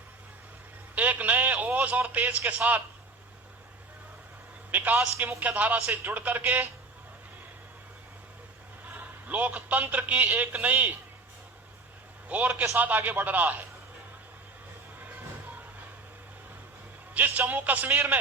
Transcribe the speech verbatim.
एक नए ओज और तेज के साथ विकास की मुख्य धारा से जुड़ करके लोकतंत्र की एक नई घोर के साथ आगे बढ़ रहा है। जिस जम्मू कश्मीर में